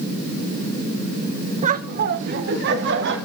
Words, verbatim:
(no speech)